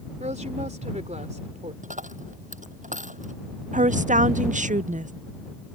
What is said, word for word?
or else you must have a glass of port. Her astounding shrewdness